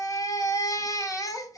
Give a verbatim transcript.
(no speech)